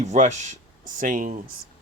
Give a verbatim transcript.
rush scenes